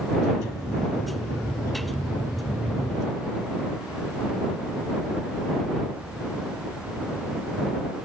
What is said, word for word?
(no speech)